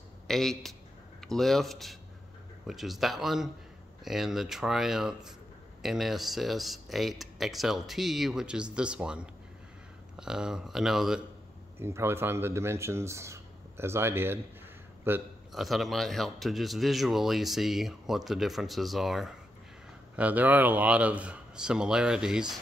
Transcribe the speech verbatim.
eight lift, which is that one, and the Triumph N S S eight X L T, which is this one. Uh, I know that you can probably find the dimensions as I did, but I thought it might help to just visually see what the differences are. Uh, there are a lot of similarities.